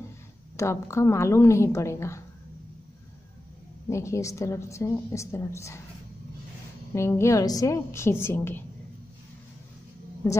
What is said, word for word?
तो आपका मालूम नहीं पड़ेगा। देखिए इस तरफ से इस तरफ से लेंगे और इसे खींचेंगे।